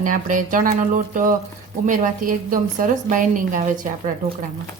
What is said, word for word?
અને આપણે ચણાનો લોટ ઉમેરવાથી એકદમ સરસ બાઇન્ડિંગ આવે છે આપણા ઢોકળામાં.